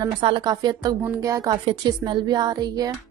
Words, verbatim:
मसाला काफी हद तक भुन गया है, काफी अच्छी स्मेल भी आ रही है।